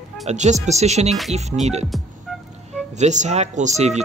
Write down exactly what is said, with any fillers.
Adjust positioning if needed. This hack will save you